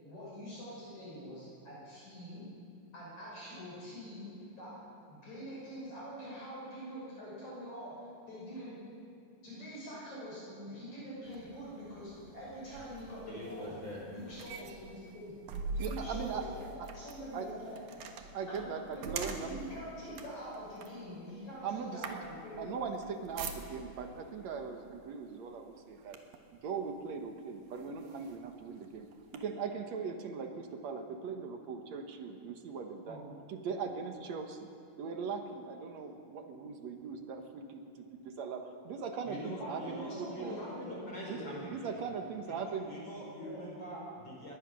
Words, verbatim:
What you saw today was a team, an actual team that playing games. I don't care how people uh, tell me, oh, they didn't. Today, Saka was he didn't play good because every time he got the He ball, was there. Luke Shaw was in his face. Yeah, I mean, I, I, I, I get that, but Lorenzo, you can't take that out of the game. I'm not disputing. Uh, no one is taking out the game, but I think I was agree with Zola who said that though we played okay, but we're not hungry enough to win the game. Can, I can tell you a team like Crystal Palace, they played Liverpool, Cherry Shield, you see what they've done. Today against Chelsea, they were lucky. I don't know what rules were used, that free kick to be disallowed. These are kind of things happen in football. These are kind of things happen.